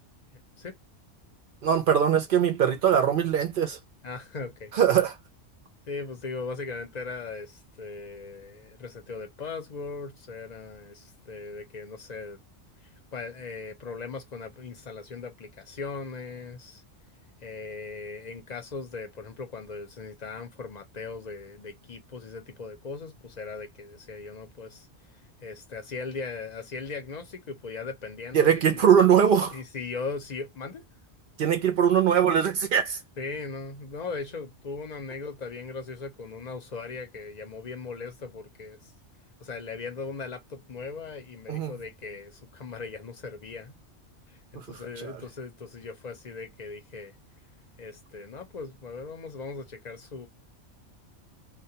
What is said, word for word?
Sí. No, perdón, es que mi perrito agarró mis lentes. Ah, ok. Sí, pues digo, básicamente era este reseteo de passwords, era este de que no sé, eh, problemas con la instalación de aplicaciones, eh, en casos de, por ejemplo, cuando se necesitaban formateos de, de equipos y ese tipo de cosas, pues era de que decía yo, no, pues este hacía el dia hacía el diagnóstico y pues ya dependiendo. Tiene que ir por uno nuevo. Y si yo, si yo, ¿mande? Tiene que ir por uno nuevo, les decías. Sí, no, no, de hecho tuvo una anécdota bien graciosa con una usuaria que llamó bien molesta porque, es, o sea, le habían dado una laptop nueva y me uh-huh. dijo de que su cámara ya no servía. Entonces, entonces, entonces yo fue así de que dije, este, no, pues a ver, vamos, vamos a checar su